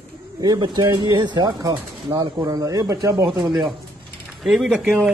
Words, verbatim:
ਇਹ ਬੱਚਾ ਹੈ ਜੀ, ਇਹ ਸਿਆਖਾ ਲਾਲ ਕੋਰਾਂ ਦਾ। ਇਹ ਬੱਚਾ ਬਹੁਤ ਵਧੀਆ, ਇਹ ਵੀ ਡੱਕਿਆਂ ਵਾਲਾ।